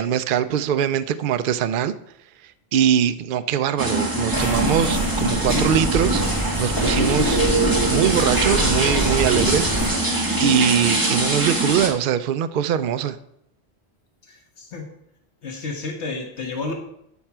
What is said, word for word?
El mezcal, pues obviamente como artesanal. Y no, qué bárbaro. Nos tomamos como cuatro litros, nos pusimos muy borrachos, muy, muy alegres. Y, y no nos dio cruda, o sea, fue una cosa hermosa. Es que sí, te, te llevó